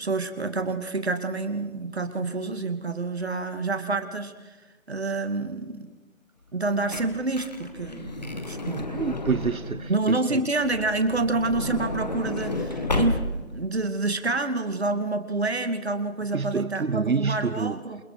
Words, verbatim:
pessoas acabam por ficar também um bocado confusas e um bocado já, já fartas uh, de andar sempre nisto, porque pois este, não, este... não se entendem, encontram, andam sempre à procura de, de, de escândalos, de alguma polémica, alguma coisa isto para deitar, para derrubar o outro.